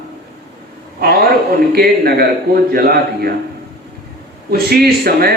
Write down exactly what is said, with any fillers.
और उनके नगर को जला दिया। उसी समय